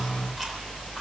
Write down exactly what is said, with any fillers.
(no speech)